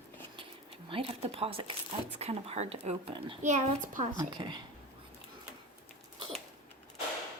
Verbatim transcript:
I might have to pause it because that's kind of hard to open. Yeah, let's pause it. Okay.